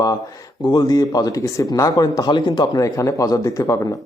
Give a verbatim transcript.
বা গুগল দিয়ে পাউজারটিকে সেভ না করেন তাহলে কিন্তু আপনারা এখানে পাউজার দেখতে পাবেন না।